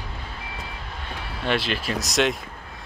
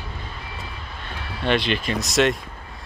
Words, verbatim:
As you can see,